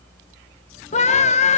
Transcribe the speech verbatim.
(no speech)